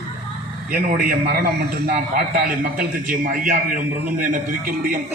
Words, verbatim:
என்னுடைய மரணம் மட்டும்தான் பாட்டாளி மக்கள் கட்சி ஐயாவிடம் இருந்தும் என்னை பிரிக்க முடியும்.